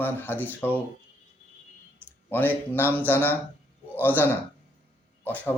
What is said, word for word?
হাদিস সহ অনেক নাম জানা অজানা অস্বাভাবিক